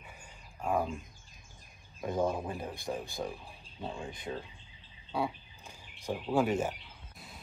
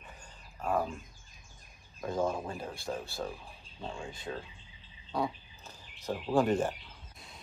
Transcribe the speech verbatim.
Um, there's a lot of windows though, so not really sure. Huh. So we're going to do that.